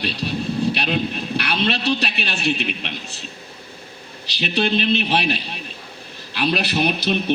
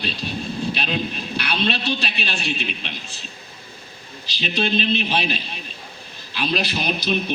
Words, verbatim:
কারণ আমরা তো তাকে রাজনীতিবিদ বানিয়েছি, সে তো এমনি এমনি হয় নাই, আমরা সমর্থন